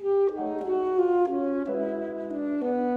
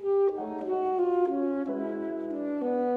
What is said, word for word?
(no speech)